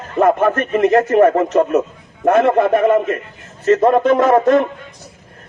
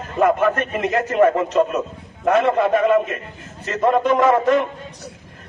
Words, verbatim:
la pati kini geti wai bon choplo la no ka daglam ke si dora tumra batum